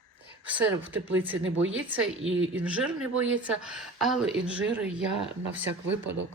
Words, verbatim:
Все в теплиці не боїться, і інжир не боїться, але інжири я на всяк випадок